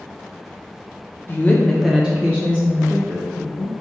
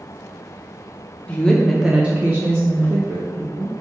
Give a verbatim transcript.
You admit that education is more difficult for people?